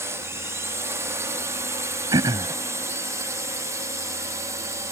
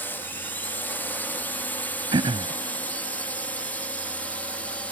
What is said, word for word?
(no speech)